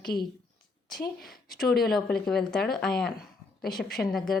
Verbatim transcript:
కి ఇచ్చి స్టూడియో లోపలికి వెళ్తాడు అయాన్. రిసెప్షన్ దగ్గర